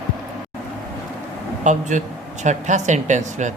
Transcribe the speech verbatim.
अब जो छठा सेंटेंस रहता